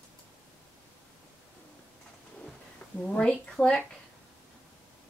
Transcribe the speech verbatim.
Right click